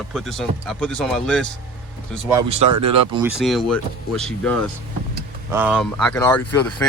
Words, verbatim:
I put this on. I put this on my list. This is why we started it up and we seeing what what she does. Um, I can already feel the fan.